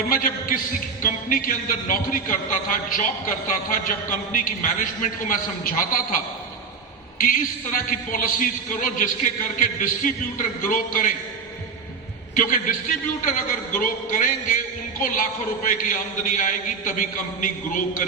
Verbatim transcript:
मैं जब किसी कंपनी के अंदर नौकरी करता था, जॉब करता था, जब कंपनी की मैनेजमेंट को मैं समझाता था कि इस तरह की पॉलिसीज करो जिसके करके डिस्ट्रीब्यूटर ग्रो करें, क्योंकि डिस्ट्रीब्यूटर अगर ग्रो करेंगे उनको लाखों रुपए की आमदनी आएगी, तभी कंपनी ग्रो करेगी।